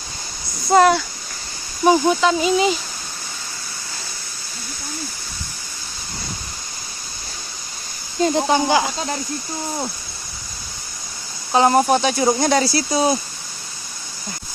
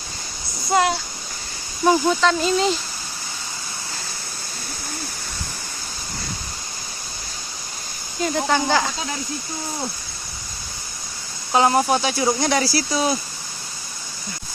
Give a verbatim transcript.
menghutan ini. Ini ada tangga. Kalau mau foto dari situ. Kalau mau foto curugnya dari situ.